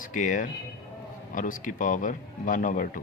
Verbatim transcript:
Square और उसकी power one over to.